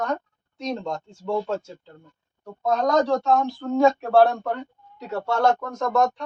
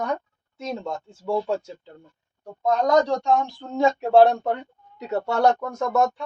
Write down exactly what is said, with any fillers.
है तीन बात इस बहुपद चैप्टर में। तो पहला जो था हम शून्यक के बारे में पढ़े, ठीक है। पहला कौन सा बात था?